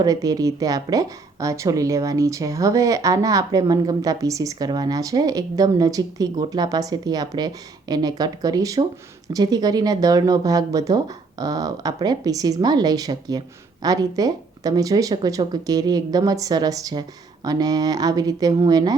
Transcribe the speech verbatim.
તે રીતે આપણે છોલી લેવાની છે। હવે આના આપણે મનગમતા પીસીસ કરવાના છે। એકદમ નજીકથી ગોટલા પાસેથી આપણે એને કટ કરીશું, જેથી કરીને દળનો ભાગ બધો આપણે પીસીસમાં લઈ શકીએ। આ રીતે તમે જોઈ શકો છો કે કેરી એકદમ જ સરસ છે અને આવી રીતે હું એને